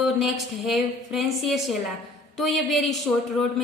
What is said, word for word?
तो नेक्स्ट है फ्रेंसिया शेला। तो ये वेरी शॉर्ट रोड में